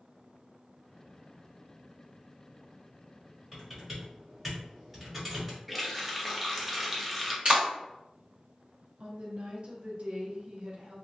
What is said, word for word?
On the night of the day he had helped